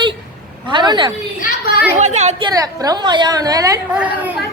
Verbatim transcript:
હારો ને અત્યારે બ્રહ્મા જવાનું